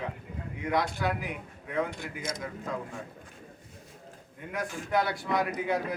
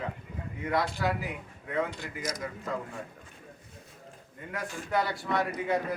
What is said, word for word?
ఈ రాష్ట్రాన్ని రేవంత్ రెడ్డి గారు నడుపుతా ఉన్నారు. నిన్న సునీతా లక్ష్మారెడ్డి గారి మీద